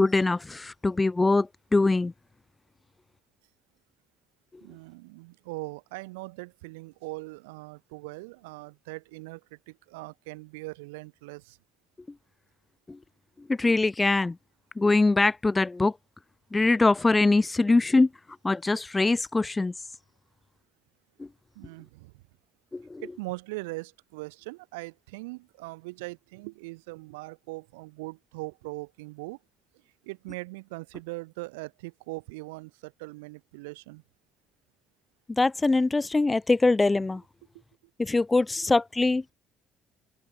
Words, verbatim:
good enough to be worth doing. Mm, oh, I know that feeling all uh, too well. Uh, that inner critic uh, can be a relentless. It really can. Going back to that book, did it offer any solution or just raise questions? Mm. It mostly raised question. I think, uh, which I think is a mark of a good, thought-provoking book. It made me consider the ethic of even subtle manipulation. That's an interesting ethical dilemma. If you could subtly